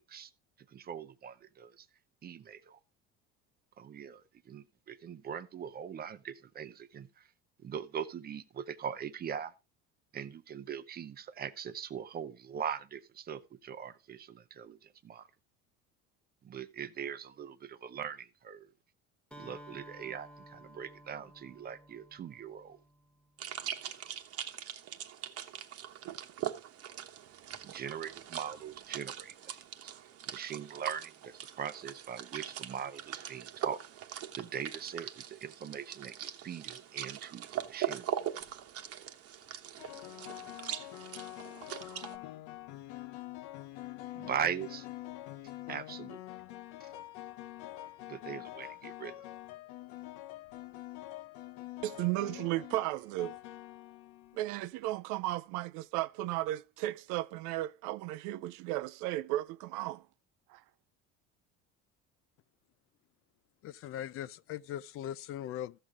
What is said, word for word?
to control the one that does email. Oh yeah, it can it can run through a whole lot of different things. It can go go through the what they call A P I, and you can build keys for access to a whole lot of different stuff with your artificial intelligence model. But it, there's a little bit of a learning curve. Luckily, the A I can kind of break it down to you like you're a two-year-old. Generative models generate things. Machine learning, that's the process by which the model is being taught. The data set is the information that you're feeding into the machine. Bias? Absolutely. But there's a way to get rid of it. It's the neutrally positive. Man, if you don't come off mic and start putting all this tech stuff in there, I want to hear what you got to say, brother. Come on. Listen, I just I just listen real